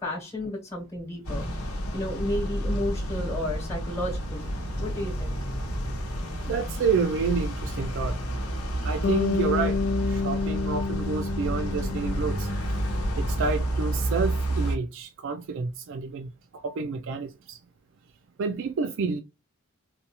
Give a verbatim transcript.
passion but something deeper, you know, maybe emotional or psychological. What do you think? That's a really interesting thought. I think you're right. Shopping often goes beyond just any clothes. It's tied to self image, confidence, and even coping mechanisms. When people feel